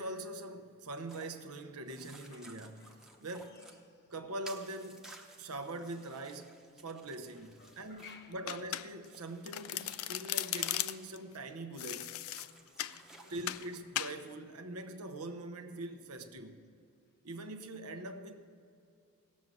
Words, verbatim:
Also some fun rice throwing tradition in India, where couple of them showered with rice for blessing. And but honestly, something feels like getting some tiny bullets till it's joyful and makes the whole moment feel festive. Even if you end up with